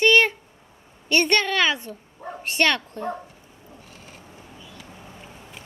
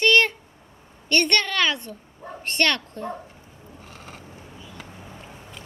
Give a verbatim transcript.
ты и заразу всякую.